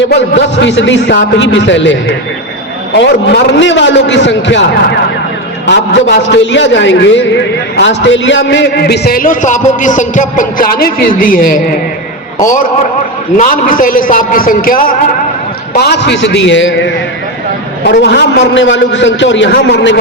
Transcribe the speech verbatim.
केवल दस फीसदी सांप ही विषैले हैं और मरने वालों की संख्या, आप जब ऑस्ट्रेलिया जाएंगे, ऑस्ट्रेलिया में विषैले सांपों की संख्या पंचानवे फीसदी है और नॉन विषैले सांप की संख्या पांच फीसदी है, और वहां मरने वालों की संख्या और यहां मरने